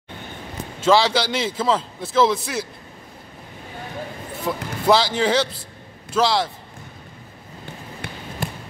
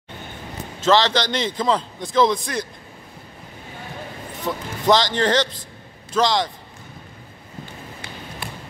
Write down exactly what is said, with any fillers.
Drive that knee. Come on. Let's go. Let's see it. F- flatten your hips. Drive.